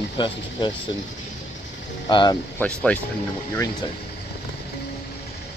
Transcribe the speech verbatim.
person to person, um, place to place, depending on what you're into.